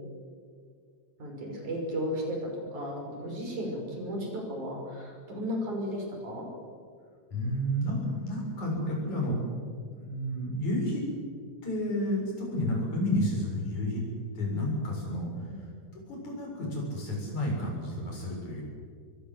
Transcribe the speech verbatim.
なんていうんですか、影響してたとか、ご自身の気持ちとかはどんな感じでしたか？うーん、なんなんかやっぱりあの、うーん、夕日って、特になんか海に沈む夕日ってなんかその、どことなくちょっと切ない感じがするという